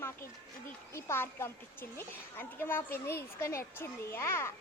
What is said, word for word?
మాకు ఇది ఈ పార్క్ పంపించింది, అందుకే మా పిన్ని తీసుకొని వచ్చింది.